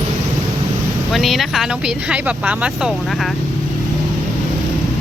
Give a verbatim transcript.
วันนี้นะคะน้องพีทให้ป๊าป๊ามาส่งนะคะ